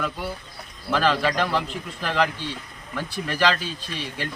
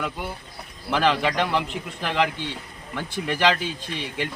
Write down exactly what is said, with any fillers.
మన గడ్డం వంశీకృష్ణ గారికి మంచి మెజారిటీ ఇచ్చి గెలిపి